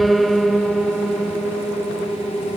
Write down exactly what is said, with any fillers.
(no speech)